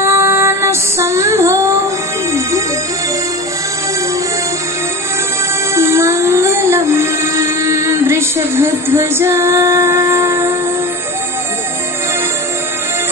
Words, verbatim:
Shambho Mangalam वृषभध्वजा।